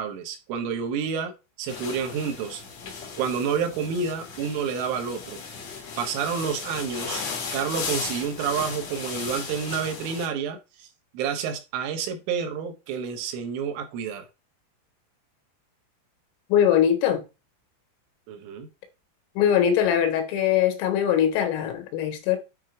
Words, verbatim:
Cuando llovía, se cubrían juntos. Cuando no había comida, uno le daba al otro. Pasaron los años, Carlos consiguió un trabajo como ayudante en una veterinaria gracias a ese perro que le enseñó a cuidar. Muy bonito. Uh-huh. Muy bonito, la verdad que está muy bonita la, la historia.